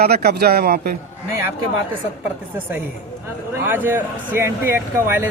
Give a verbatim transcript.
ज्यादा कब्जा है वहाँ पे? नहीं, आपकी बातें शत प्रतिशत सही है। आज सी एन टी एक्ट का वायलेशन